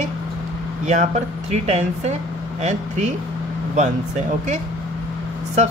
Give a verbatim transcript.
यहाँ पर three tense है एंड थ्री वंस है। ओके, सब